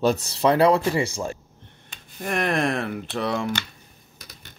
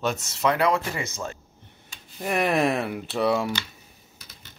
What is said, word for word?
Let's find out what they taste like. And, um,